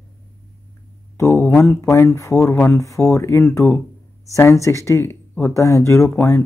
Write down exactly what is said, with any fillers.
तो one point four one four into sine sixty होता है जीरो पॉइंट